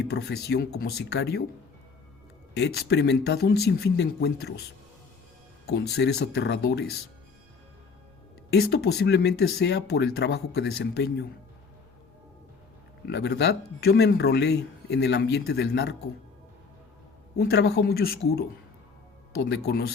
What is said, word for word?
mi profesión como sicario, he experimentado un sinfín de encuentros con seres aterradores. Esto posiblemente sea por el trabajo que desempeño. La verdad, yo me enrolé en el ambiente del narco, un trabajo muy oscuro, donde conocí